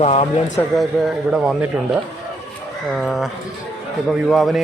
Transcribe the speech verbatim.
ആംബുലൻസൊക്കെ ഇപ്പോൾ ഇവിടെ വന്നിട്ടുണ്ട്. ഇപ്പം യുവാവിനെ